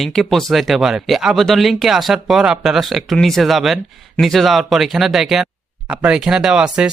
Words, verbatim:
লিঙ্কে পৌঁছে যাইতে পারে। এই আবেদন লিঙ্কে আসার পর আপনারা একটু নিচে যাবেন, নিচে যাওয়ার পর এখানে দেখেন আপনার এখানে দেওয়া আছে